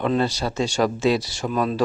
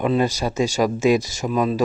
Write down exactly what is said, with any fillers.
অন্যের সাথে শব্দের সম্বন্ধ